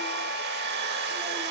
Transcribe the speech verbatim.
(no speech)